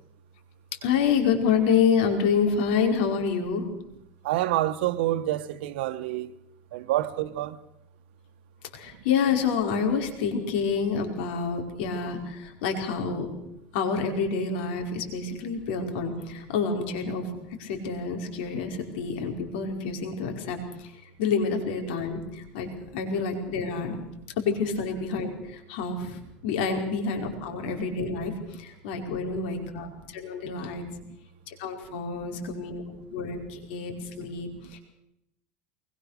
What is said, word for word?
Hi, good morning. I'm doing fine. How are you? I am also good, just sitting only. And what's going on? Yeah, so I was thinking about, yeah, like how our everyday life is basically built on a long chain of accidents, curiosity, and people refusing to accept the limit of their time. Like I feel like there are a big history behind half behind behind of our everyday life. Like when we wake up, turn on the lights, check our phones, commute, work, eat, sleep